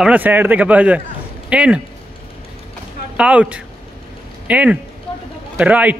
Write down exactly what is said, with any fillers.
अपना साइड ते खब्बा in out in right